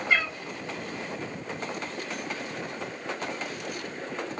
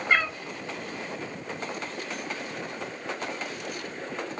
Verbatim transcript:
(no speech)